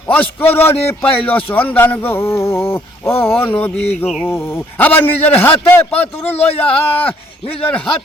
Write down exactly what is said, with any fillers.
অস্করণে pile সন্ধান গো ও নবী গো। আবার নিজের হাতে পাথর লইয়া নিজের হাত